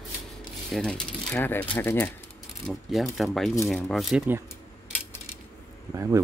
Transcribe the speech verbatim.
Cái này khá đẹp ha cả nhà, một giá một trăm bảy mươi ngàn bao ship nha. Mã mười